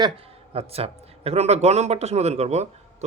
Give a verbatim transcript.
আচ্ছা, এখন আমরা গ নম্বরটা সমাধান করব। তো